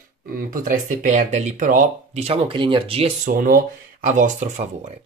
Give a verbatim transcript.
mh, potreste perderli, però diciamo che le energie sono a vostro favore.